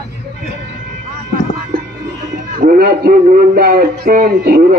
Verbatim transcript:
गुणाची नोंद तीन झिरो.